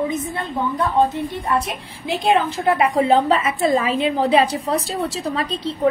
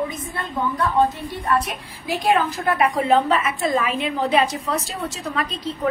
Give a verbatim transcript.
Original Ganga authentic আছে। নেকের অংশটা দেখো লম্বা একটা লাইনের মধ্যে আছে। ফার্স্টে হচ্ছে তোমাকে কি